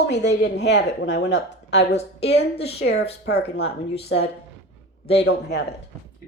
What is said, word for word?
told me they didn't have it when I went up. I was in the sheriff's parking lot when you said they don't have it.